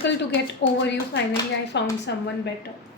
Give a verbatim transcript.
To get over you, finally I found someone better.